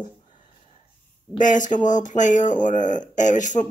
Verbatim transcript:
basketball player or the average football